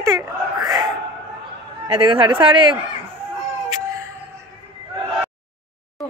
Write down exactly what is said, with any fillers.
देखो साढ़े सारे